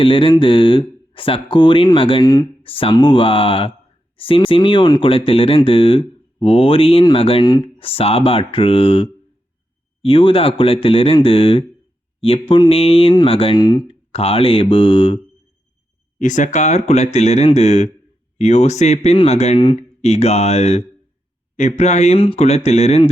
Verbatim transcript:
குலத்திலிருந்து சக்கூரின் மகன் சம்முவா. Sim Simeon குலத்திலிருந்து ஓரியின் மகன் சாபாற்று. யூதா குலத்திலிருந்து எப்புன்னேயின் மகன் காலேபு. இசக்கார் குலத்திலிருந்து யோசேப்பின் மகன் இகால். எப்ராஹிம் குலத்திலிருந்து